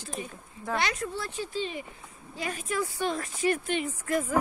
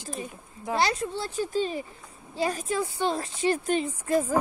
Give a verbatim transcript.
Да. Раньше было четыре. Я хотел сорок четыре сказать.